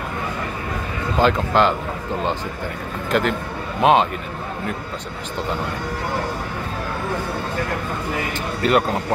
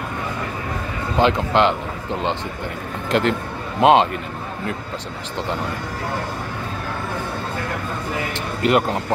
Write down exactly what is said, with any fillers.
paikan päällä. Nyt ollaan sitten, niin käytiin maahin nyppäsemässä tota noin Isokalan